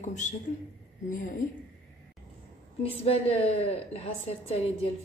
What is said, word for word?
لكم الشكل النهائي. بالنسبه للعصير الثاني ديال